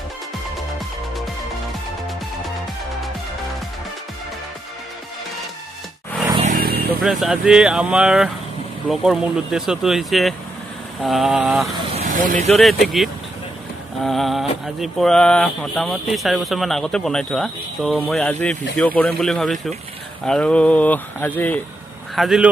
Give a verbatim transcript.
তো ফ্রেন্ডস আজি আমার ব্লগৰ মূল উদ্দেশ্যটো হৈছে মোৰ নিজৰে এটি গীত আজি পৰা মোটামুটি চাৰি বছৰমান আগতে বনাই থোৱা তো মই আজি ভিডিঅ' কৰিম বুলি ভাবিছোঁ আৰু আজি সাজিলো